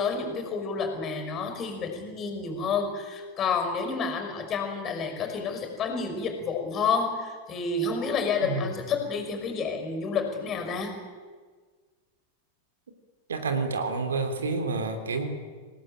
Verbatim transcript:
tới những cái khu du lịch mà nó thiên về thiên nhiên nhiều hơn. Còn nếu như mà anh ở trong Đà Lạt á, thì nó sẽ có nhiều cái dịch vụ hơn. Thì không biết là gia đình anh sẽ thích đi theo cái dạng du lịch kiểu nào ta? Chắc anh chọn ờ, phía mà kiểu